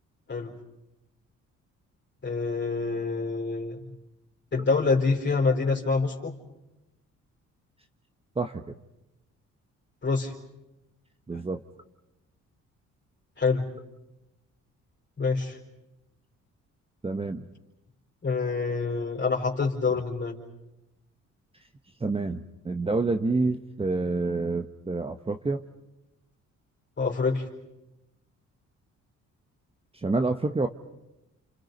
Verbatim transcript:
حلو. آه، الدولة دي فيها مدينة اسمها موسكو. صح كده. روسيا. بالظبط. حلو. ماشي. تمام. آه، أنا حطيت الدولة في دماغي. تمام، الدولة دي في في أفريقيا. في أفريقيا. شمال أفريقيا.